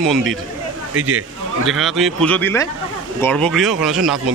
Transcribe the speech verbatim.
মন্দির, এই যে যেখানে তুমি পুজো দিলে গর্ভগৃহ, ওখানে হচ্ছে নাথ মন্দির।